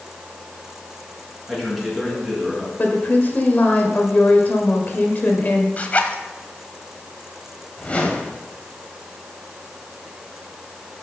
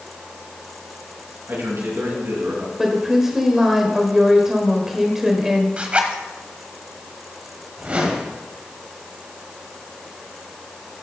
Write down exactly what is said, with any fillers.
But the princely line of Yoritomo came to an end.